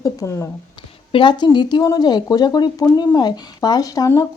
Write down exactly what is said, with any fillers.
গুরুত্বপূর্ণ। প্রাচীন রীতি অনুযায়ী কোজাগরী পূর্ণিমায় পায়েস রান্না